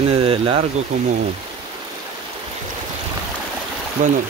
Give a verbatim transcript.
Tiene de largo como... Bueno,